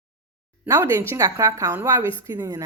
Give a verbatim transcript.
na wo de nchi kakra ka no wa whisk ni nyina